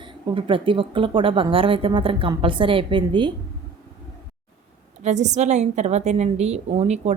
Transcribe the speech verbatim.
ఇప్పుడు ప్రతి ఒక్కరు కూడా బంగారం అయితే మాత్రం కంపల్సరీ అయిపోయింది. రిజిస్టర్ అయిన తర్వాతేనండి ఓని కూడా